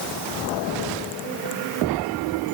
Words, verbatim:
(no speech)